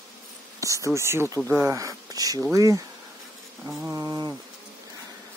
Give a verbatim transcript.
струсил туда пчелы.